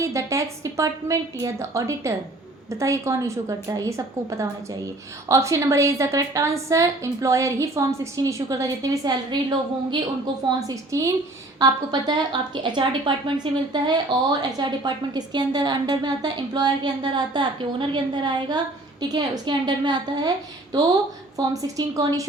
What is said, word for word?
The tax department या the auditor, बताइए कौन इशू करता है, ये सबको पता होना चाहिए। Option number A is the correct answer, employer he form sixteen issue करता है। जितने भी सैलरी लोग होंगे उनको फॉर्म सिक्सटीन आपको पता है आपके एचआर डिपार्टमेंट से मिलता है, और एचआर डिपार्टमेंट किसके अंदर अंडर में आता है, एम्प्लॉयर के अंदर आता है, आपके ओनर के अंदर आएगा, ठीक है, उसके अंडर में आता है। तो फॉर्म सिक्सटीन कौन इशू